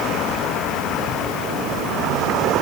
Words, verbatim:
(no speech)